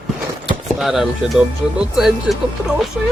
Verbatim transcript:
Staram się dobrze, docencie to proszę.